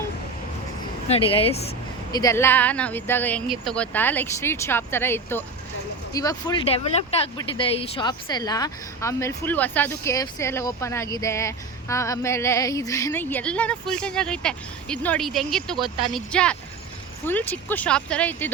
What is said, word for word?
ನೋಡಿ ಗೈಸ್, ಇದೆಲ್ಲ ನಾವಿದ್ದಾಗ ಹೆಂಗಿತ್ತು ಗೊತ್ತಾ, ಲೈಕ್ ಸ್ಟ್ರೀಟ್ ಶಾಪ್ ಥರ ಇತ್ತು. ಇವಾಗ ಫುಲ್ ಡೆವಲಪ್ಡ್ ಆಗಿಬಿಟ್ಟಿದೆ ಈ ಶಾಪ್ಸ್ ಎಲ್ಲ. ಆಮೇಲೆ ಫುಲ್ ಹೊಸದು ಕೆ ಎಫ್ ಸಿ ಎಲ್ಲ ಓಪನ್ ಆಗಿದೆ. ಆಮೇಲೆ ಇದು ಏನೋ ಎಲ್ಲನೂ ಫುಲ್ ಚೇಂಜ್ ಆಗೈತೆ. ಇದು ನೋಡಿ, ಇದು ಹೆಂಗಿತ್ತು ಗೊತ್ತಾ, ನಿಜ ಫುಲ್ ಚಿಕ್ಕ ಶಾಪ್ ಥರ ಇತ್ತು.